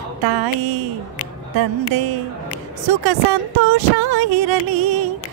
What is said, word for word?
ತಾಯಿ ತಂದೆ ಸುಖ ಸಂತೋಷ ಇರಲಿ,